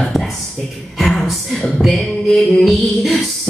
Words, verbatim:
A plastic house, a bended knee.